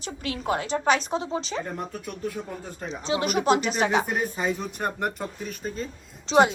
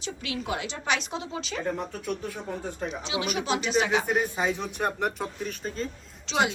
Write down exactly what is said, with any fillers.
আচ্ছা প্রিন্ট করা, এটার প্রাইস কত পড়ছে? এটা মাত্র চৌদ্দশো পঞ্চাশ টাকা। চৌদ্দশো পঞ্চাশ টাকা। এর সাইজ হচ্ছে আপনার ছত্রিশ থেকে চুয়াল্লিশ।